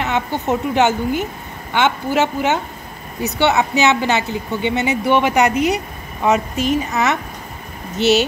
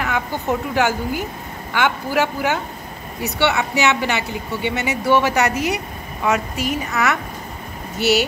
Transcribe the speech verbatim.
आपको फ़ोटो डाल दूँगी, आप पूरा पूरा इसको अपने आप बना के लिखोगे। मैंने दो बता दिए और तीन आप ये